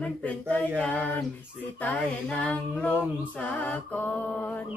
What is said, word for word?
มันเป็นตาญาณสิตายนั่งลงสาก่อน